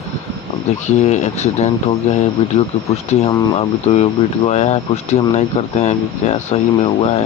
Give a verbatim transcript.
अब देखिए एक्सीडेंट हो गया है। वीडियो की पुष्टि हम अभी तो ये वीडियो आया है, पुष्टि हम नहीं करते हैं कि क्या सही में हुआ है।